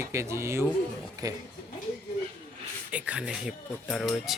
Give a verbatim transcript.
KG you okay. এখানে হিপোটা রয়েছে।